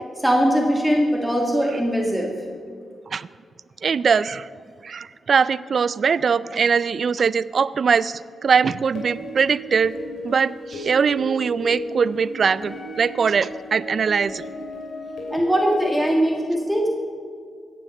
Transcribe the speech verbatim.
sounds efficient but also invasive. It does. Traffic flows better, energy usage is optimized, crime could be predicted, but every move you make could be tracked, recorded, and analyzed. And what if the A I makes mistakes?